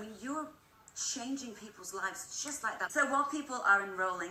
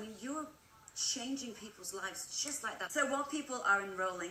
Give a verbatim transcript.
You're changing people's lives just like that. So while people are enrolling